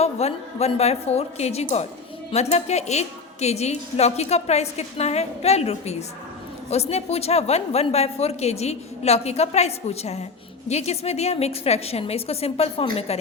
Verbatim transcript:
One one by four के जी गौर, मतलब क्या एक के जी लौकी का प्राइस कितना है? Twelve rupees. उसने पूछा वन वन बाय फोर के जी लौकी का प्राइस पूछा है। ये किस में दिया? मिक्स फ्रैक्शन में। इसको सिंपल फॉर्म में करें।